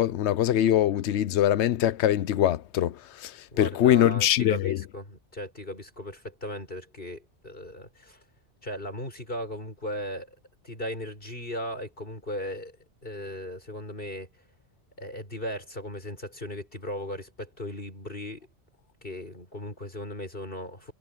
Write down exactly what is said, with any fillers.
una cosa che io utilizzo veramente acca ventiquattro, per cui non Guarda, ti riuscirei. capisco, cioè ti capisco perfettamente perché eh, cioè, la musica comunque ti dà energia e comunque eh, secondo me è, è diversa come sensazione che ti provoca rispetto ai libri che comunque secondo me sono